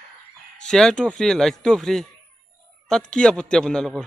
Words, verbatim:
শ্বেয়াৰটো free লাইকটো free তাত কি আপত্তি আপোনালোকৰ